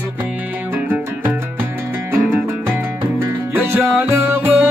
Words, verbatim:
subiu. E já não